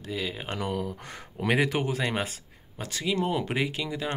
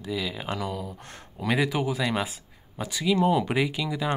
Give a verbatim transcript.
で、あの、おめでとうございます。まあ、次もブレイキングダウ